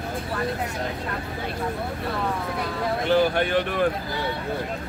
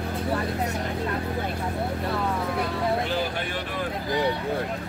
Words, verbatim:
Hello, how you all doing? Good, good.